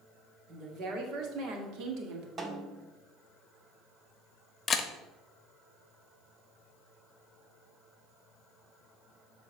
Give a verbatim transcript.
And the very first man came to him from home.